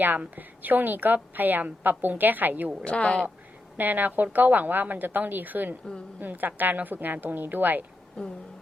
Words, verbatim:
พยายามช่วงนี้ก็พยายามปรับปรุงแก้ไขอยู่แล้วก็ในอนาคตก็หวังว่ามันจะต้องดีขึ้นจากการมาฝึกงานตรงนี้ด้วย